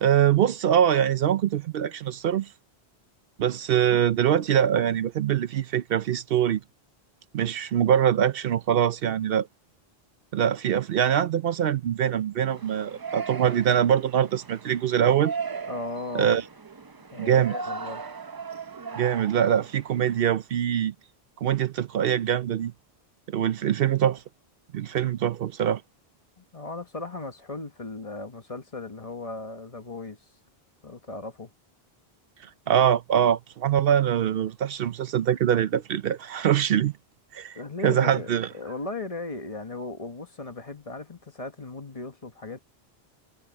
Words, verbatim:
أه بص، اه يعني زمان كنت بحب الاكشن الصرف. بس أه دلوقتي لا، يعني بحب اللي فيه فكرة، فيه ستوري. مش مجرد اكشن وخلاص يعني، لا. لا، في أف... يعني عندك مثلا فينوم فينوم بتاع توم هاردي ده، انا برضو النهارده سمعت لي الجزء الاول. اه، أه يعني جامد. لازم برضه. جامد، لا لا، في كوميديا وفي كوميديا التلقائية الجامدة دي. والفيلم تحفة. الفيلم تحفة بصراحة. اه، انا بصراحة مسحول في المسلسل اللي هو ذا بويز، لو تعرفه. اه اه، سبحان الله، انا ما برتاحش المسلسل ده كده لله في لله معرفش ليه. كذا حد. ليه؟ والله رايق يعني. و- وبص، انا بحب، عارف انت، ساعات المود بيطلب حاجات